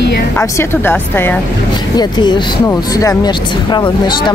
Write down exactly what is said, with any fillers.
А все туда стоят? Нет, и, ну, сюда между цифровых, значит, там